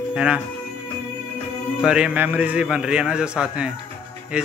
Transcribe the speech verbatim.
है ना, पर ये मेमोरीज ही बन रही है ना जो साथ में।